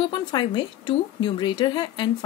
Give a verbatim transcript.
two upon five में to numerator है and